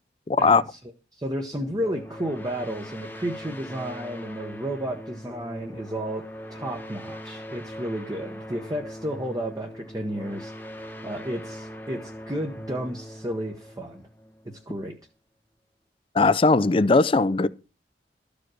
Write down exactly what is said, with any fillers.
And Wow. so, so there's some really cool battles, and the creature design and the robot design is all top notch. It's really good. The effects still hold up after ten years. Uh, it's it's good, dumb, silly fun. It's great. Nah, it sounds it does sound good.